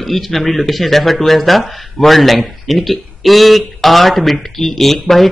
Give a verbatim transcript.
each memory location is referred to as the word length, यानी कि एक आठ बिट की एक बाइट